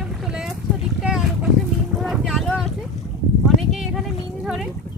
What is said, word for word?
চলে যাচ্ছে ওদিকটায়, আর ওপাশে মিন ধরার জালও আছে, অনেকেই এখানে মিন ধরে।